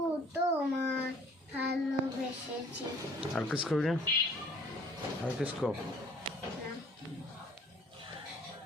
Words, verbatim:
তোমার ভালোবেসেছি। আর কিছু কবি না, আর কিছু কব